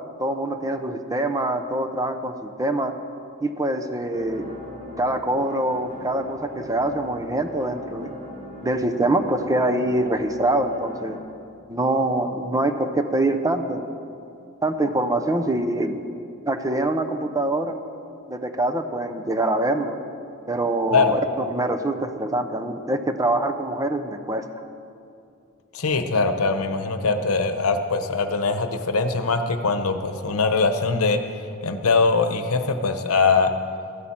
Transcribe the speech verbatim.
todo el mundo tiene su sistema, todos trabajan con sistema y pues eh, cada cobro, cada cosa que se hace, movimiento dentro de, del sistema, pues queda ahí registrado. Entonces no, no hay por qué pedir tanta, tanta información. Si accedieron a una computadora desde casa pueden llegar a verlo, pero claro, esto me resulta estresante. A mí es que trabajar con mujeres me cuesta. Sí, claro, claro, me imagino que te, pues, a tener esas diferencias más que cuando pues una relación de empleado y jefe pues a,